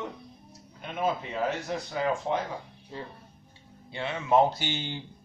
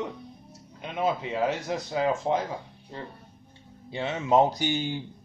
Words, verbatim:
And I P As, that's our flavour. Yeah. You know, malty.